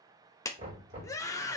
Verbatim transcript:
(no speech)